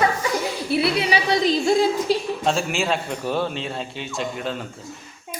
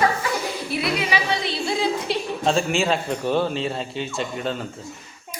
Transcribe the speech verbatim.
ಇದಕ್ಕೆ ನೀರು ಹಾಕಬೇಕು. ನೀರು ಹಾಕಿ ಚಕ್ ಇಡೋಣಂತ.